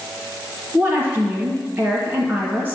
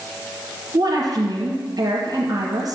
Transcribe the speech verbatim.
One afternoon, Eric and Iris